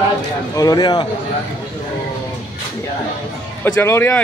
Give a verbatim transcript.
哦，老弟啊，我讲老弟啊。